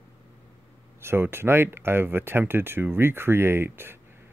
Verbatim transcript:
So tonight I've attempted to recreate